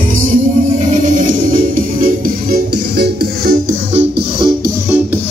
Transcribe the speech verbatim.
(no speech)